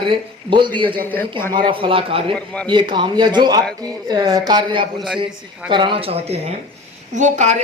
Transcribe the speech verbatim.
बोल दिया जाता है कि हमारा फला कार्य, ये काम या जो आपकी कार्य आप उनसे कराना चाहते हैं वो कार्य